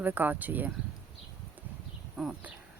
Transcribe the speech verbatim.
викачує. От.